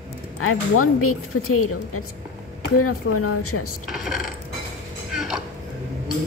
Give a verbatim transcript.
I have one baked potato. That's good enough for another chest.